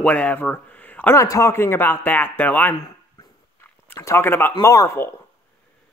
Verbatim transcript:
whatever. I'm not talking about that, though. I'm talking about Marvel.